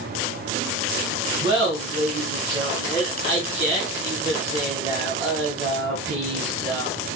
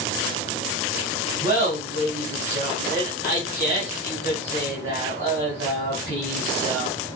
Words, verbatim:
Well, ladies and gentlemen, I guess you could say that was a piece of